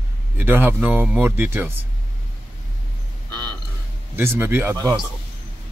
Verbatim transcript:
You don't have no more details. Mm-hmm. This may be advanced.